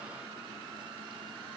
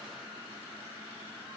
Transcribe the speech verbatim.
(no speech)